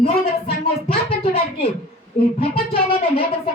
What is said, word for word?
నూతన సంఘం స్థాపించడానికి ఈ ప్రపంచంలోనే నూతన